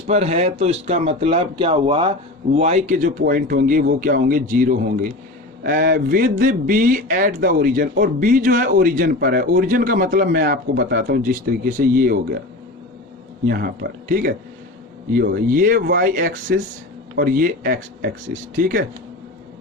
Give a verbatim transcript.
पर है तो इसका मतलब क्या हुआ, y के जो पॉइंट होंगे वो क्या होंगे, जीरो होंगे। With B at the origin, और b जो है ओरिजिन पर है। ओरिजिन का मतलब मैं आपको बताता हूँ जिस तरीके से ये हो गया यहाँ पर, ठीक है, ये हो गया, ये y एक्सिस और ये x एक्सिस, ठीक है।